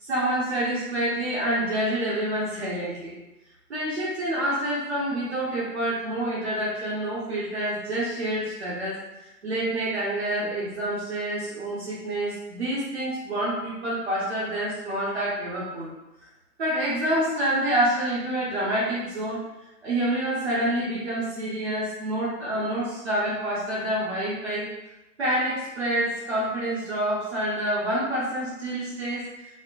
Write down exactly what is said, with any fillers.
Someone studies quietly and judges everyone silently. Friendships in hostel from without effort, no introduction, no filters, just shared struggles, late night anger, exam stress, homesickness. These things bond people faster than small talk ever could. But exams turn the hostel into a dramatic zone. Everyone suddenly becomes serious. Note, uh, notes travel faster than Wi-Fi. Panic spreads, confidence drops, and uh, one person still stays